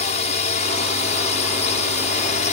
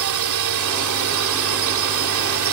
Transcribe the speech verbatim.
(no speech)